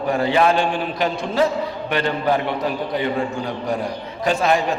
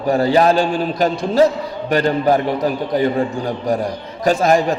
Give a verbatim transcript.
ያለምንም ከንቱነት በደንብ አርገው ጠንቅቀው ይረዱ ነበር ከፀሐይ